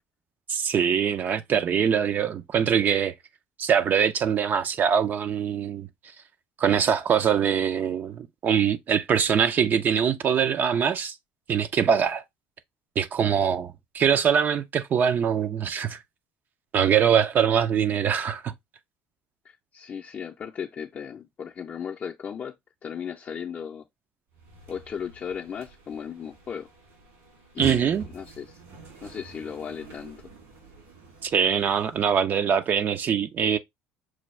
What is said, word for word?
Sí, no, es terrible. Yo encuentro que se aprovechan demasiado con, con esas cosas de un- el personaje que tiene un poder a más, tienes que pagar. Y es como, quiero solamente jugar, no, no quiero gastar más dinero. Sí, sí, aparte, te, te- por ejemplo, en Mortal Kombat termina saliendo ocho luchadores más como en el mismo juego. Y Ujú. no sé, no sé si lo vale tanto. Sí, no, no, no vale la pena. Sí,